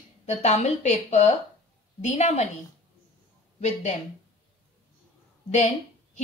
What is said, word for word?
the Tamil paper Dinamani with them. Then